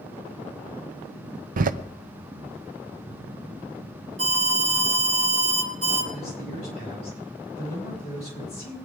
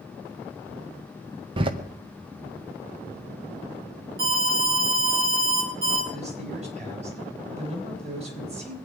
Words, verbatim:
As the years passed, the number of those who had seen